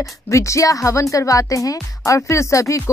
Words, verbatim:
विजया हवन करवाते हैं और फिर सभी को